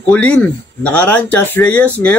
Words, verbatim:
Colleen, nakaraan Josh Reyes, ngayon